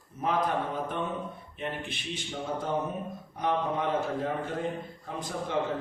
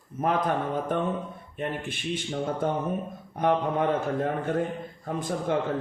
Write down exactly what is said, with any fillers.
माथा नवाता हूँ, यानी कि शीश नवाता हूँ। आप हमारा कल्याण करें, हम सबका कल्याण